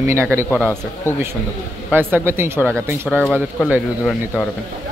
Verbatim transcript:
মিনাকারি করা আছে, খুবই সুন্দর। প্রাইস থাকবে তিনশো টাকা। তিনশো টাকা বাজেট করলে এই রুদ্র নিতে পারবেন।